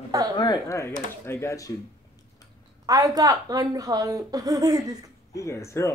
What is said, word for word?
Okay. All right, all right, I got you. I got you. I got one hung. You guys,